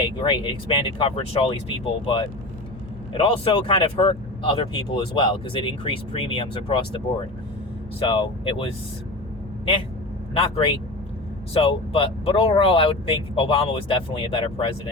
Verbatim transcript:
great, it expanded coverage to all these people, but it also kind of hurt other people as well, because it increased premiums across the board. So it was, eh, not great. So, but, but overall, I would think Obama was definitely a better president.